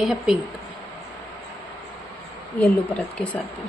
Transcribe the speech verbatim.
ये है pink yellow परत के साथ में।